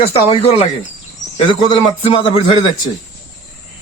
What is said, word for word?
কাজটা আমাকে করে লাগে, এই যে কোদালে মারতেছি মাথা পিঠ ধরে যাচ্ছে।